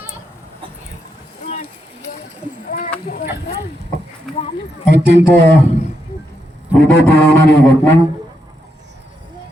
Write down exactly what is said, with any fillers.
अत्यंत हृदय पिळवणारी घटना